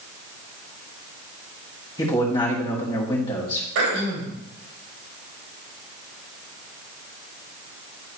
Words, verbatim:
People would not even open their windows.